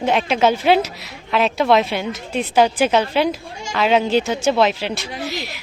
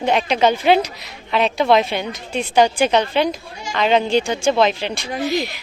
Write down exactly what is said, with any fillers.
একটা গার্লফ্রেন্ড আর একটা বয়ফ্রেন্ড। তিস্তা হচ্ছে গার্লফ্রেন্ড আর রঙ্গিত হচ্ছে বয়ফ্রেন্ড।